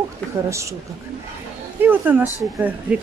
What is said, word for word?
Ух ты, хорошо как. И вот она шейка.